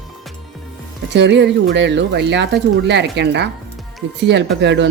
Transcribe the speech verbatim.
ചെറിയൊരു ചൂടേ ഉള്ളൂ, വല്ലാത്ത ചൂടിൽ അരയ്ക്കണ്ട, മിക്സി ചിലപ്പോൾ കേടുവന്ന്